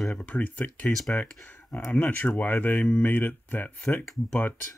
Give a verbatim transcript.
We have a pretty thick case back. Uh, I'm not sure why they made it that thick, but